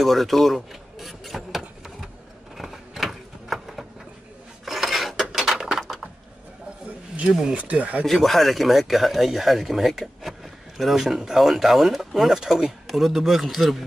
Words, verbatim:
Vorretore. جيبوا مفتاح نجيبوا حاله كيما هكا، اي حاله كيما هكا باش نتعاون تعاوننا ونفتحوا بيه. ورد بالك نضرب